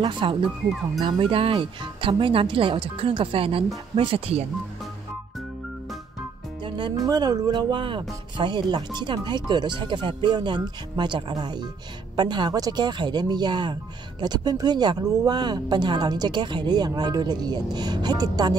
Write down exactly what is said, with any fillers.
รักษาอุณหภูมิของน้ำไม่ได้ทำให้น้ำที่ไหลออกจากเครื่องกาแฟนั้นไม่เสถียรดังนั้นเมื่อเรารู้แล้วว่าสาเหตุหลักที่ทำให้เกิดรสชาติกาแฟเปรี้ยวนั้นมาจากอะไรปัญหาก็จะแก้ไขได้ไม่ยากแล้วถ้าเพื่อนๆอยากรู้ว่าปัญหาเหล่านี้จะแก้ไขได้อย่างไรโดยละเอียดให้ติดตามใน